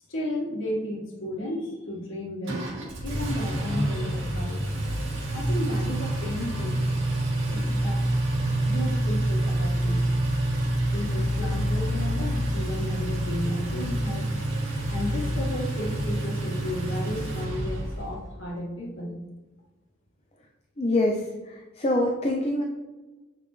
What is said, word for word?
Still, they teach students to dream big, even when doing it right. I think that is a painful but beautiful truth about them. People plan together, even when they feel like home. And this support takes people into very strong and soft-hearted people. Yes. So thinking